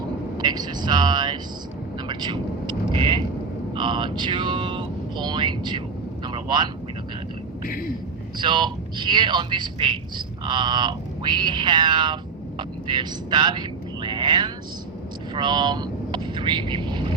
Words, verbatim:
exercise number two. Okay, uh, two point two. Number one, we're not gonna do it. So here on this page, uh, we have the study plans from three people.